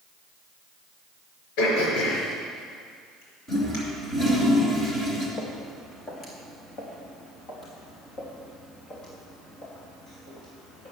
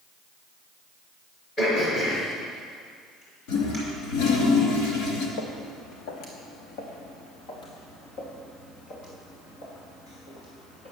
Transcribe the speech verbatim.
(no speech)